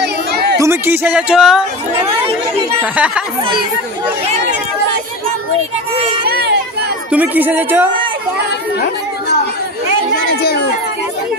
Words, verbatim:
তুমি কি সেজেছো? তুমি কি সেজেছো?